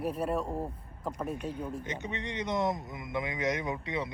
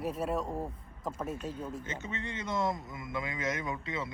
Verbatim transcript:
ਫਿਰ ਉਹ ਕੱਪੜੇ ਤੇ ਜੋੜੀ ਇੱਕ ਵੀ ਜੀ ਜਦੋਂ ਨਵੀਂ ਵਿਆਹੀ ਵਹੁਟੀ ਆਉਂਦੀ